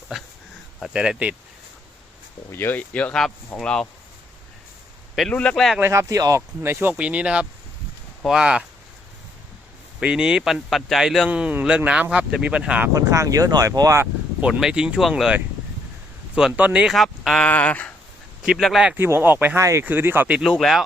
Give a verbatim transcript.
เขาจะได้ติดโอ้เยอะเยอะครับของเราเป็นรุ่นแรกๆเลยครับที่ออกในช่วงปีนี้นะครับเพราะว่าปีนี้ปัจจัยเรื่องเรื่องน้ำครับจะมีปัญหาค่อนข้างเยอะหน่อยเพราะว่าฝนไม่ทิ้งช่วงเลยส่วนต้นนี้ครับอ่าคลิปแรกๆที่ผมออกไปให้คือที่เขาติดลูกแล้ว